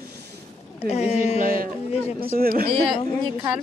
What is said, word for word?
Yy, wiesz, nie, nie karp.